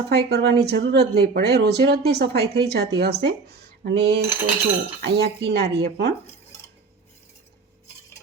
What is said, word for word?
સફાઈ કરવાની જરૂર જ નહીં પડે, રોજે રોજની સફાઈ થઈ જતી હશે. અને તો જો અહીંયા કિનારીએ પણ